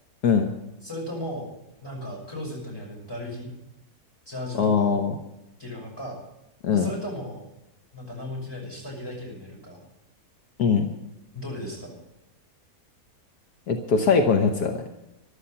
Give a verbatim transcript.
うん。それとも、なんかクローゼットにあるダル着、ジャージとかをあ着る派か、あ、まあ、それうん。とも、なんか何も着ないで下着だけで寝るか、うん。どれですか？えっと、最後のやつだね。